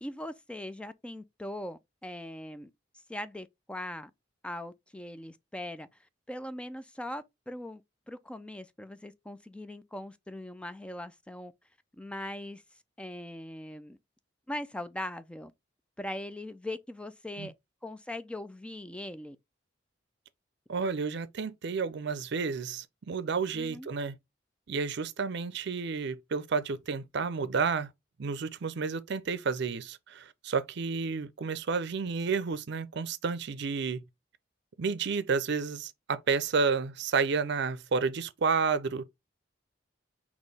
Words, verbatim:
E você já tentou, eh, se adequar ao que ele espera, pelo menos só para o para o começo, para vocês conseguirem construir uma relação mais, eh, mais saudável? Para ele ver que Hum. você consegue ouvir ele? Olha, eu já tentei algumas vezes mudar o Uhum. jeito, né. E é justamente pelo fato de eu tentar mudar, nos últimos meses eu tentei fazer isso. Só que começou a vir erros, né, constante de medida, às vezes a peça saía na fora de esquadro.